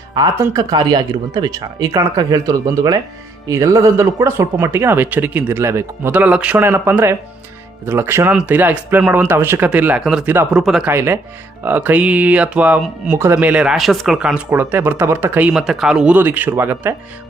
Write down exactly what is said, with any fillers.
ಆತಂಕಕಾರಿಯಾಗಿರುವಂಥ ವಿಚಾರ. ಈ ಕಾರಣಕ್ಕಾಗಿ ಹೇಳ್ತಿರೋದು ಬಂಧುಗಳೇ, ಇದೆಲ್ಲದಿಂದಲೂ ಕೂಡ ಸ್ವಲ್ಪ ಮಟ್ಟಿಗೆ ನಾವು ಎಚ್ಚರಿಕೆಯಿಂದ ಇರಲೇಬೇಕು. ಮೊದಲ ಲಕ್ಷಣ ಏನಪ್ಪ ಅಂದರೆ, ಇದರ ಲಕ್ಷಣ ತೀರಾ ಎಕ್ಸ್ಪ್ಲೇನ್ ಮಾಡುವಂಥ ಅವಶ್ಯಕತೆ ಇಲ್ಲ, ಯಾಕಂದರೆ ತೀರಾ ಅಪರೂಪದ ಕಾಯಿಲೆ. ಕೈ ಅಥವಾ ಮುಖದ ಮೇಲೆ ರ್ಯಾಷಸ್ಗಳು ಕಾಣಿಸ್ಕೊಳ್ಳುತ್ತೆ, ಬರ್ತಾ ಬರ್ತಾ ಕೈ ಮತ್ತು ಕಾಲು ಊದೋದಕ್ಕೆ ಶುರುವಾಗುತ್ತೆ,